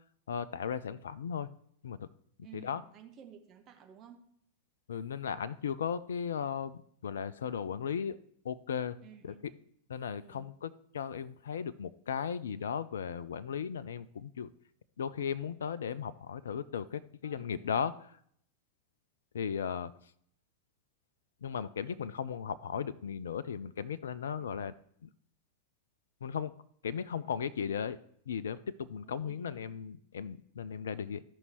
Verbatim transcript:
ờ, tạo ra sản phẩm thôi. Nhưng mà thực thì đó, Ừm, anh thiên về sáng tạo, đúng không? ừ, nên là ảnh chưa có cái, ờ, gọi là, sơ đồ quản lý ok để Ừm, cái nên là không có cho em thấy được một cái gì đó về quản lý, nên em cũng chưa, đôi khi em muốn tới để em học hỏi thử từ các cái doanh nghiệp đó thì ờ, nhưng mà cảm giác mình không học hỏi được gì nữa thì mình cảm giác là nó gọi là mình không, cảm giác không còn giá trị để gì để tiếp tục mình cống hiến, nên ừm. em em nên em ra đi.